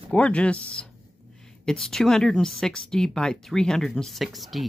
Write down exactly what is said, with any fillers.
Gorgeous. It's two hundred sixty by three hundred sixty